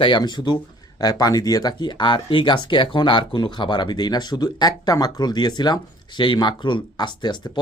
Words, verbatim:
তাই আমি শুধু পানি দিয়ে থাকি। আর এই গাছকে এখন আর কোনো খাবার আমি দিই না, শুধু একটা মাকরুল দিয়েছিলাম, সেই মাকরুল আস্তে আস্তে